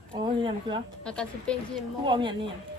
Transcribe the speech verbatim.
โอ้ยนี่มะเขือแล้วก็สิเป็นชิมโม่พวกเมียนนี่